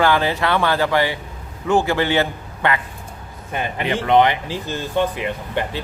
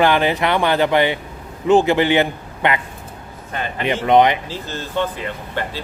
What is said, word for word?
ปลาเนี่ยเช้ามาจะไปลูกจะไปเรียนแบกเรียบร้อยนี่คือข้อเสียของแบกที่